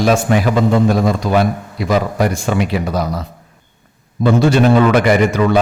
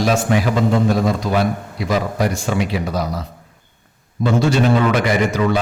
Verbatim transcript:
നല്ല സ്നേഹബന്ധം നിലനിർത്തുവാൻ ഇവർ പരിശ്രമിക്കേണ്ടതാണ്. ബന്ധുജനങ്ങളുടെ കാര്യത്തിലുള്ള